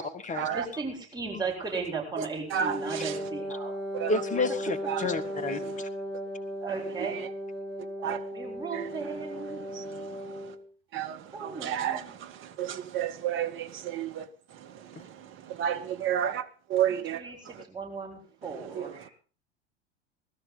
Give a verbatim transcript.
Okay. This thing schemes I could end up on eighteen. I don't see how. It's mischief turn then. Okay. Like me rules. Now, on that, this is just what I mix in with the lightning here. I got forty. Three six one one four.